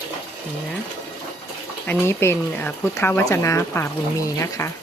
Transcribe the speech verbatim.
นะอันนี้เป็นพุทธวจนะป่าบุญมีนะคะ